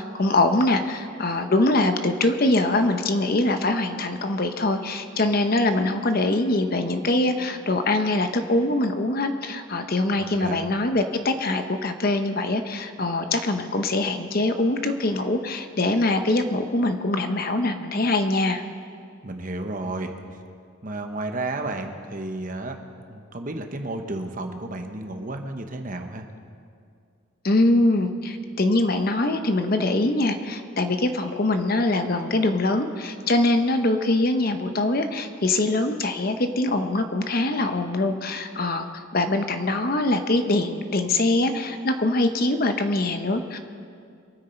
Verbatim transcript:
cũng ổn nè. Ờ, đúng là từ trước tới giờ á, mình chỉ nghĩ là phải hoàn thành công việc thôi, cho nên á là mình hông có để ý gì về những cái đồ ăn hay là thức uống của mình uống hết. Ờ, thì hôm nay khi mà bạn nói về cái tác hại của cà phê như vậy á, ờ, chắc là mình cũng sẽ hạn chế uống trước khi ngủ để mà cái giấc ngủ của mình cũng đảm bảo nè, mình thấy hay nha. Mình hiểu rồi. Mà ngoài ra á bạn, thì á, ừm, không biết là cái môi trường phòng của bạn đi ngủ á, nó như thế nào ha? Ừm, tự nhiên bạn nói á thì mình mới để ý nha, tại vì cái phòng của mình á là gần cái đường lớn, cho nên á đôi khi á nha, buổi tối á thì xe lớn chạy á, cái tiếng ồn nó cũng khá là ồn luôn. Ờ, và bên cạnh đó á là cái đèn đèn xe á, nó cũng hay chiếu vào trong nhà nữa.